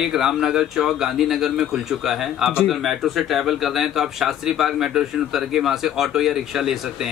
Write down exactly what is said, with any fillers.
एक रामनगर चौक गांधीनगर में खुल चुका है। आप अगर मेट्रो से ट्रैवल कर रहे हैं तो आप शास्त्री पार्क मेट्रो स्टेशन उतर के वहाँ से ऑटो या रिक्शा ले सकते हैं।